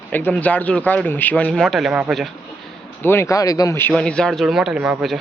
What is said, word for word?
एकदम जाडजूड काळवडी म्हशीवानी मोठाल्या मापाच्या दोन्ही काळ एकदम म्हशीवानी जाडजूड मोठाल्या मापाच्या